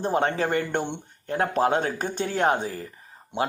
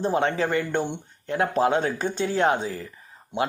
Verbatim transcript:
வணங்க வேண்டும் என பலருக்கு தெரியாது.